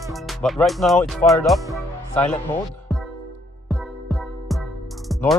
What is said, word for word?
But right now it's fired up, silent mode.